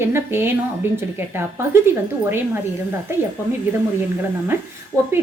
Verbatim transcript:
என்ன பேணும் அப்படின்னு சொல்லி கேட்டால் பகுதி வந்து ஒரே மாதிரி இருந்தால் தான் எப்போவுமே விதமுறை எண்களை நம்ம ஒப்பி